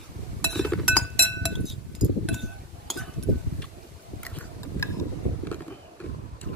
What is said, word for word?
(no speech)